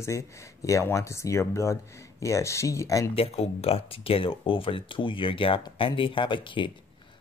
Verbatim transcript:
say, yeah, I want to see your blood. Yeah, she and Deco got together over the two-year gap, and they have a kid.